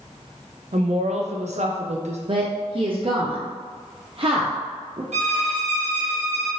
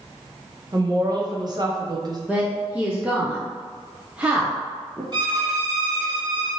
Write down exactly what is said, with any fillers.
A moral philosophical dis- But he is gone. How?